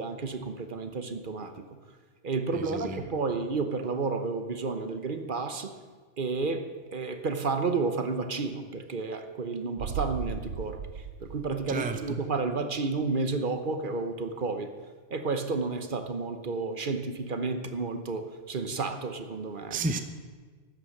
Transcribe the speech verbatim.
anche se completamente asintomatico. E il problema sì, sì, sì. è che poi io per lavoro avevo bisogno del Green Pass e eh, per farlo dovevo fare il vaccino, perché quei, non bastavano gli anticorpi, per cui praticamente certo. ho dovuto fare il vaccino un mese dopo che avevo avuto il Covid, e questo non è stato molto scientificamente molto sensato, secondo me. Sì.